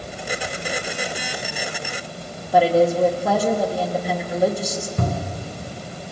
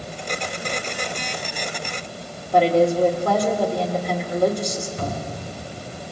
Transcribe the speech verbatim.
But it is with pleasure that the Independent Religious